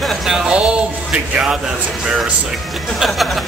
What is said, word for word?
Oh my god, that's embarrassing.